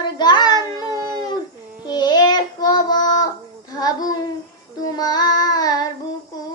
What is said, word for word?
গান মোৰ শেষ হ'ব ভাবো তোমাৰ বুকু